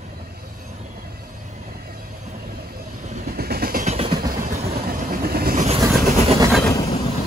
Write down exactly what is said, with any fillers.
(no speech)